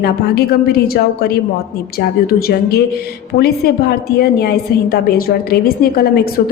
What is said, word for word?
ના ભાગે ગંભીર ઇજાઓ કરી મોત નિપજાવ્યું હતું. જે અંગે પોલીસે ભારતીય ન્યાય સંહિતા બે હજાર ત્રેવીસની કલમ એકસો